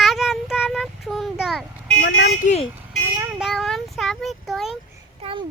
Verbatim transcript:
আরামটা অনেক সুন্দর। তোমার নাম কি? আমার নাম দেওয়ান সাবিত।